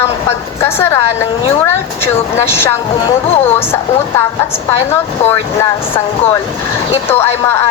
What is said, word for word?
ang pagkasara ng neural tube na siyang bumubuo sa utak at spinal cord ng sanggol. Ito ay maaari